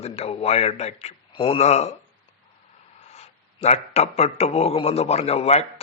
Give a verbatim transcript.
അതിൻ്റെ വയഡക്റ്റ്. മൂന്ന്, നഷ്ടപ്പെട്ടു പോകുമെന്ന് പറഞ്ഞ വ്യക്തി